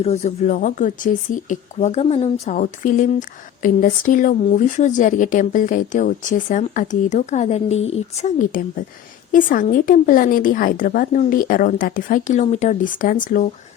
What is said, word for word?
ఈరోజు వ్లాగ్ వచ్చేసి ఎక్కువగా మనం సౌత్ ఫిలిం ఇండస్ట్రీలో మూవీ షూట్ జరిగే టెంపుల్కి అయితే వచ్చేసాం. అది ఏదో కాదండి, ఇట్సాంగి టెంపుల్. ఈ సాంగి టెంపుల్ అనేది హైదరాబాద్ నుండి అరౌండ్ థర్టీ ఫైవ్ కిలోమీటర్ డిస్టెన్స్లో